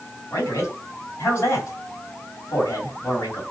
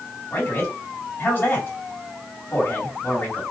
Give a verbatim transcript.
Wrinkle it? How's that? Forehead more wrinkled.